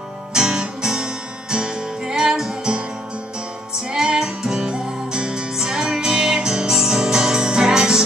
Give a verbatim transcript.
(no speech)